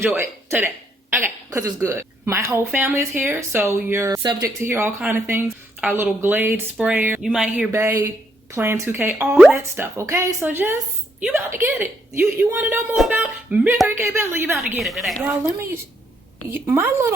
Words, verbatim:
enjoy it today. Okay, because it's good. My whole family is here, so you're subject to hear all kind of things. Our little Glade sprayer. You might hear Babe playing two K, all that stuff, okay? So just, you about to get it. You you want to know more about Mary Kay Bentley, you about to get it today. Y'all, let me, my little